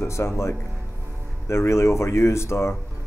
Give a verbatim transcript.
that sound like they're really overused or